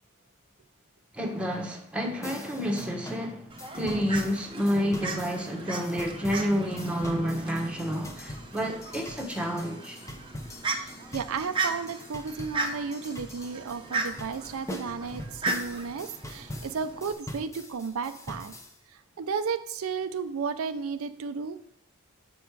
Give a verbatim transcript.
It does. I try to resist it, to use my device until they're genuinely no longer functional. But it's a challenge. Yeah, I have found that focusing on the utility of a device rather than its newness is a good way to combat that. Does it still do what I need it to do?